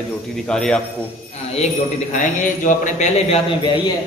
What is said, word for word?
जोटी दिखा रहे हैं आपको। हाँ, एक जोटी दिखाएंगे जो अपने पहले ब्याह में ब्याही है,